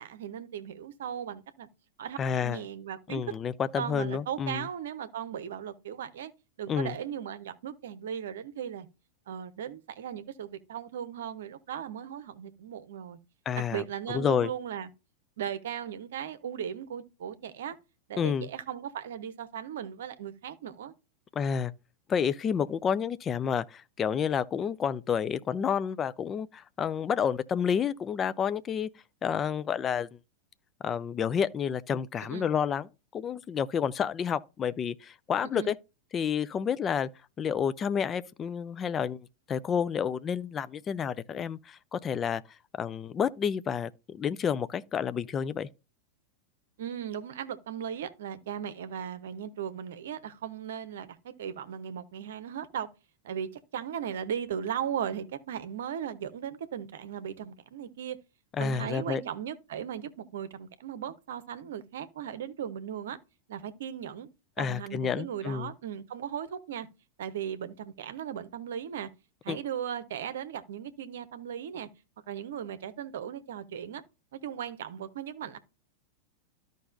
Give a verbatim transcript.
Lạ thì nên tìm hiểu sâu bằng cách là hỏi thăm nhẹ À, nhàng và khuyến khích ừm, nên quan tâm con, gọi hơn, là, đúng không? tố Ừm. cáo nếu mà con bị bạo lực, kiểu vậy ấy. Đừng có Ừm. để như mà giọt nước tràn ly rồi đến khi là, ờ, đến xảy ra những cái sự việc đau thương hơn thì lúc đó là mới hối hận thì cũng muộn rồi. Đặc À, biệt là nên đúng luôn rồi. luôn là đề cao những cái ưu điểm của của trẻ á, để Ừm. trẻ không có phải là đi so sánh mình với lại người khác nữa. À, vậy khi mà cũng có những cái trẻ mà, kiểu như là, cũng còn tuổi còn non và cũng, ờ, bất ổn về tâm lý, cũng đã có những cái, ờ, gọi là, ờ, biểu hiện như là trầm cảm rồi Ừm. lo lắng, cũng nhiều khi còn sợ đi học bởi vì quá Ừm, áp lực ấy, ừm. thì không biết là liệu cha mẹ hay ph ừm, hay là thầy cô liệu nên làm như thế nào để các em có thể là, ừm, bớt đi và đến trường một cách, gọi là, bình thường như vậy? Ừm, đúng, áp lực tâm lý á, là cha mẹ và và nhà trường mình nghĩ á là không nên là đặt cái kỳ vọng là ngày một, ngày hai nó hết đâu. Tại vì chắc chắn cái này là đi từ lâu rồi thì các bạn mới là dẫn đến cái tình trạng là bị trầm cảm này kia. Mình À, thấy ra quan vậy. trọng nhất để mà giúp một người trầm cảm mà bớt so sánh người khác có thể đến trường bình thường á, là phải kiên nhẫn đồng À, hành kiên cùng với nhẫn, người ừm. đó, ừm, không có hối thúc nha. Tại vì bệnh trầm cảm nó là bệnh tâm lý mà, Ừm. hãy đưa trẻ đến gặp những cái chuyên gia tâm lý nè, hoặc là những người mà trẻ tin tưởng để trò chuyện á. Nói chung quan trọng vẫn phải nhấn mạnh là